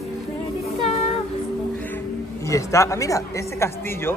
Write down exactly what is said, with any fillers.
Y está, ah, mira, ese castillo